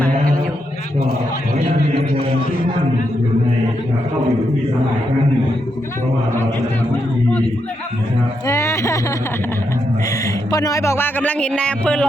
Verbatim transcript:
ฟังกันอยู่ก็ขออนุญาตเรียนเชิญทุกท่านอยู่ในเข้าอยู่ที่สมัยครั้งหนึ่งเพราะว่าเราจะทำพิธีนะครับพ่อน้อยบอกว่ากำลังเห็นนายอำเภอ